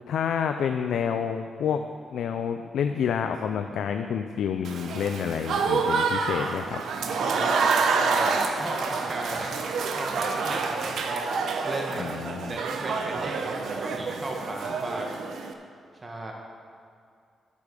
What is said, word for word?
ถ้าเป็นแนวพวกแนวเล่นกีฬาออกกำลังกายนี่คุณฟิลมีเล่นอะไรเป็นพิเศษไหมครับเล่นแต่ไม่เป็นเป็นเข้าคลาสบ้างใช่